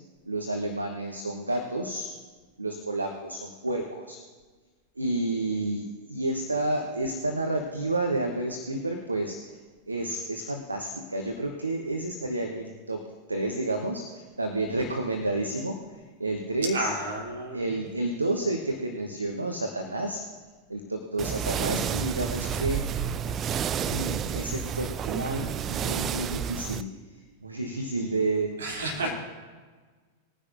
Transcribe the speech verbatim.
los alemanes son gatos, los polacos son puercos. Y, y esta, esta narrativa de Albert Spielberg pues es, es fantástica. Yo creo que ese estaría en el top tres, digamos, también recomendadísimo. El tres, ah. el, el dos, el que te mencionó, Satanás, el top dos. Es el top uno. Muy difícil de...